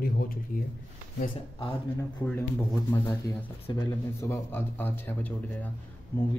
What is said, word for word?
हो चुकी है। वैसे आज मैंने फुल डे में बहुत मज़ा किया। सबसे पहले मैं सुबह आज आज छः बजे उठ गया, मूवी